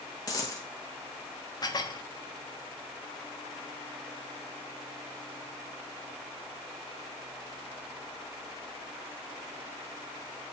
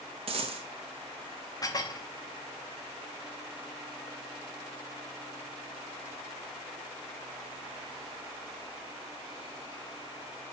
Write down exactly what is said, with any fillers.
(no speech)